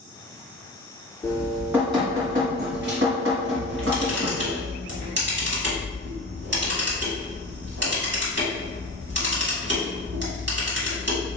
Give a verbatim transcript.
(no speech)